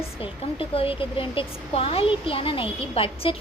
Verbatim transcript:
Welcome to கோவிக் எதிரன்டெக்ஸ். குவாலிட்டியான nightie budget